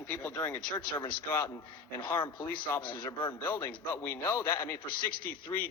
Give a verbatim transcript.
people during a church service go out and, and harm police officers or burn buildings. But we know that, I mean, for sixty-three